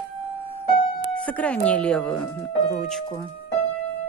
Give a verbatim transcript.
Сыграй мне левую ручку.